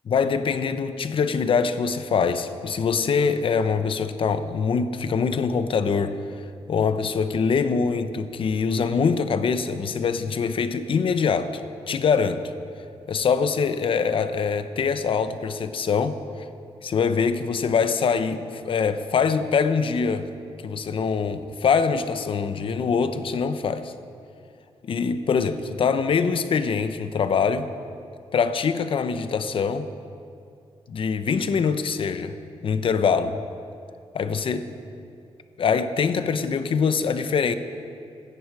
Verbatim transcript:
Vai depender do tipo de atividade que você faz. Se você é uma pessoa que tá muito, fica muito no computador, ou uma pessoa que lê muito, que usa muito a cabeça, você vai sentir o efeito imediato, te garanto. É só você é, é, ter essa autopercepção, você vai ver que você vai sair, é, faz, pega um dia que você não faz a meditação um dia, no outro você não faz. E, por exemplo, você está no meio do expediente no trabalho, pratica aquela meditação de vinte minutos que seja, no intervalo. Aí você aí tenta perceber o que você a diferença